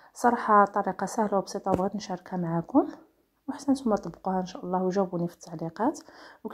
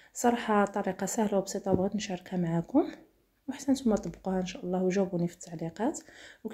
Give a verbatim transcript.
صراحه طريقه سهله وبسيطه وبغيت نشاركها معكم، وحتى نتوما طبقوها ان شاء الله وجاوبوني في التعليقات.